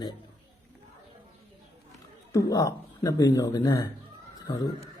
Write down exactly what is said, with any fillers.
တူအောင်နှစ်ပင်ကျော်ပဲနဲ့ကျွန်တော်တို့